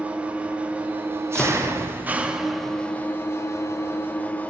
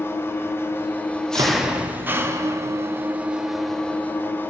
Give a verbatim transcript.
(no speech)